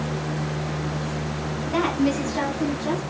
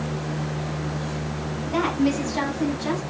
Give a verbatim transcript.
That Missus Johnson just